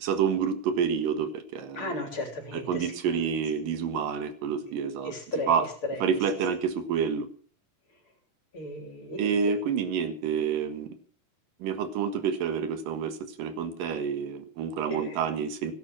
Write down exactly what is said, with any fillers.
È stato un brutto periodo Ah no, perché per certamente sì. condizioni disumane, quello sì, esatto. Ti Estremi, fa ti fa estremi, sì, riflettere sì. anche su quello. E E niente. quindi niente, mhmm, mi ha fatto molto piacere avere questa conversazione con te e comunque la montagna, Eh i sen